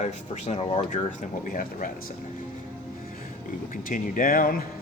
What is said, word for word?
five percent larger than what we have at the Radisson. We will continue down